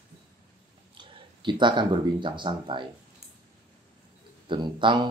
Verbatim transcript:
Kita akan berbincang santai tentang